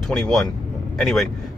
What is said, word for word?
twenty-one. Anyway,